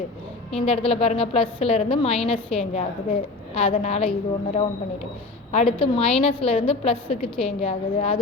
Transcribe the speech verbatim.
இந்த இடத்துல பாருங்கள் ப்ளஸ்லேருந்து மைனஸ் சேஞ்ச் ஆகுது, அதனால் இது ஒன்று ரவுண்ட் பண்ணிவிட்டு அடுத்து மைனஸ்லேருந்து ப்ளஸ்ஸுக்கு சேஞ்ச் ஆகுது, அது